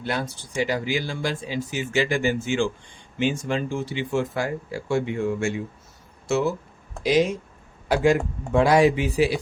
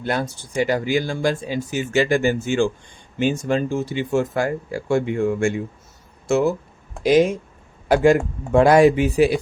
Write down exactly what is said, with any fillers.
belongs to set of real numbers and c is greater than zero means one two three four five या कोई भी हो value, तो a अगर बड़ा है b से